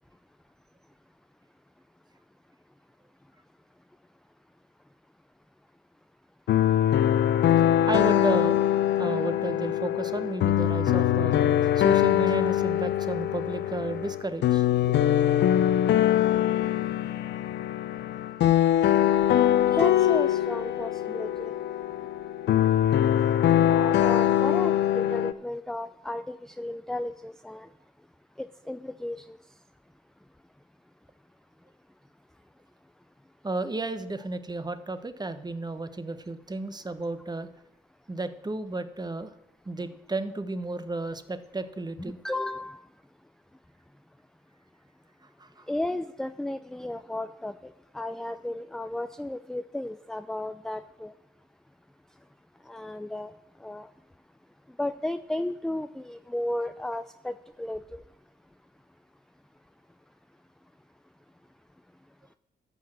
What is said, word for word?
I would, uh, uh, would uh, they'll focus on maybe the rise of uh, social media and its impacts on the public uh, discourage. That's a strong possibility. Uh, or perhaps the development of artificial intelligence and its implications. Uh, A I is definitely a hot topic. I've been uh, watching a few things about uh, that too, but uh, they tend to be more uh, speculative. A I is definitely a hot topic. I have been uh, watching a few things about that too, and uh, uh, but they tend to be more uh, speculative.